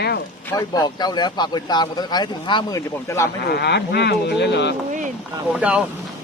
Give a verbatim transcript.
แล้วค่อยบอกเจ้าแล้วฝากกดติดตามกดติดตามให้ถึงห้าหมื่นเดี๋ยวผมจะรำให้ดูห้าหมื่นเลยเหรอผมจะเอา